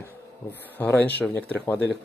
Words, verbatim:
раньше в некоторых моделях